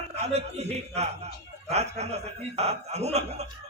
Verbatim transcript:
आलं की हे का राजकारणासाठी जाणू नका.